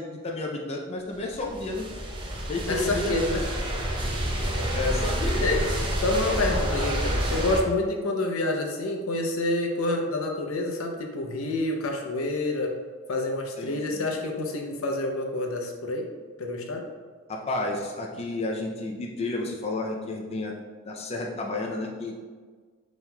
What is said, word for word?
Aqui também é o Bitdunk, mas também é só o dele. Essa aqui, né? Essa aqui. Só uma pergunta. Eu gosto muito de, quando eu viajo assim, conhecer coisas da natureza, sabe? Tipo rio, cachoeira, fazer umas trilhas. Você acha que eu consigo fazer alguma coisa dessas por aí, pelo estado? Rapaz, aqui a gente de trilha, você falou aqui, a gente tem a, a Serra de Itabaiana, né? Que